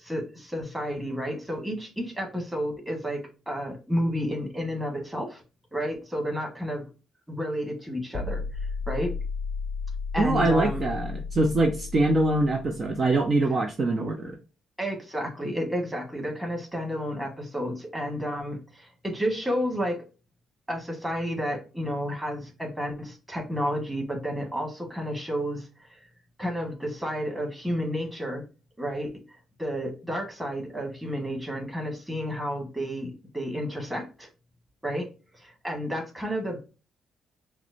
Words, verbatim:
so- society, right? So each each episode is like a movie in in and of itself, right? So they're not kind of related to each other, right? And oh, I like um, that. So it's like standalone episodes. I don't need to watch them in order. Exactly, e- exactly. They're kind of standalone episodes, and um, it just shows like a society that you know has advanced technology, but then it also kind of shows kind of the side of human nature, right? The dark side of human nature, and kind of seeing how they they intersect, right? And that's kind of the